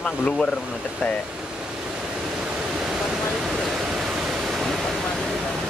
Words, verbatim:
Mang keluar ngono cetek.